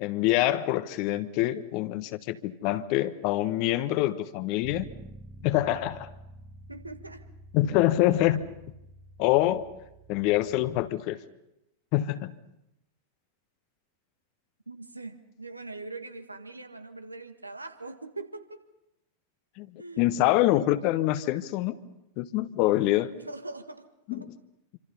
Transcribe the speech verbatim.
enviar por accidente un mensaje picante a un miembro de tu familia o enviárselo a tu jefe. No sé. Yo, bueno, yo creo que mi familia va a no perder el trabajo. ¿Quién sabe? A lo mejor te dan un ascenso, ¿no? Es una probabilidad.